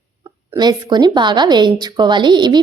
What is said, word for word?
వేసుకొని బాగా వేయించుకోవాలి. ఇవి